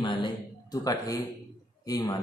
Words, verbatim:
हिमालय, तू काठे हे हिमालय।